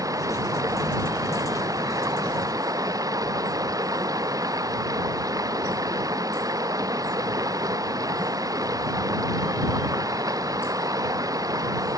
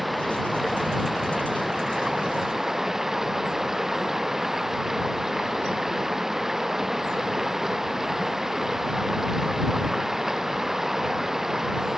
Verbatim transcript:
(no speech)